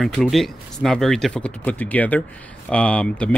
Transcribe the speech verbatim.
included. It's not very difficult to put together. Um, the